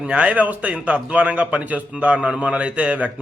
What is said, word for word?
న్యాయ వ్యవస్థ ఇంత అధ్వానంగా పనిచేస్తుందా అన్న అనుమానాలు అయితే వ్యక్తం